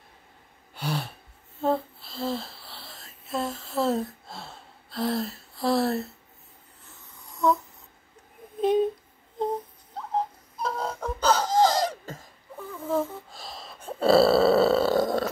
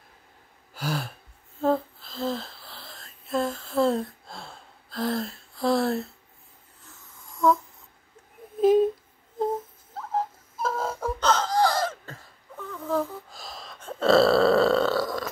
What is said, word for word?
Uh...